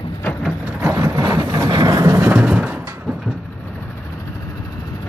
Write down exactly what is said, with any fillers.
(no speech)